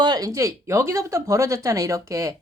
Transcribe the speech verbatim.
이제 여기서부터 벌어졌잖아. 이렇게